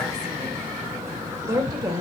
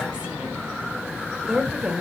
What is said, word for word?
Third to go.